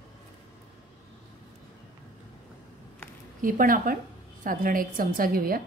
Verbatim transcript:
ही पण आपण साधारण एक चमचा घेऊया.